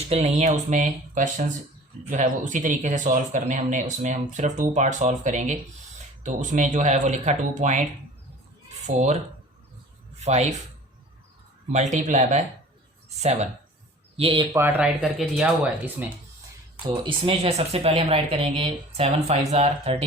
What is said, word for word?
मुश्किल नहीं है, उसमें क्वेश्चंस जो है वो उसी तरीके से सॉल्व करने हमने, उसमें हम सिर्फ टू पार्ट सॉल्व करेंगे। तो उसमें जो है वो लिखा two point four five multiply by seven, ये एक पार्ट राइट करके दिया हुआ है इसमें। तो इसमें जो है सबसे पहले हम राइट करेंगे सेवन फाइव ज़ार थर्टी